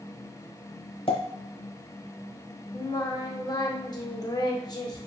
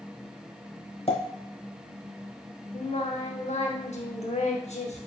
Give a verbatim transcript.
My London Bridge is